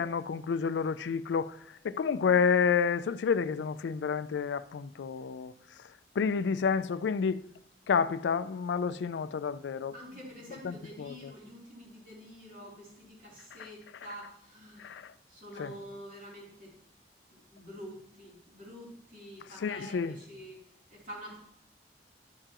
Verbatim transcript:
hanno concluso il loro ciclo e comunque so- si vede che sono film veramente appunto privi di senso, quindi capita, ma lo si nota davvero. Anche per esempio Tante Deliro, cose. gli ultimi di Deliro, questi di cassetta, Sì, sono veramente brutti, brutti, sì, sì. patetici, e fa una